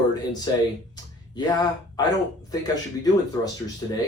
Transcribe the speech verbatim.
and say, yeah, I don't think I should be doing thrusters today.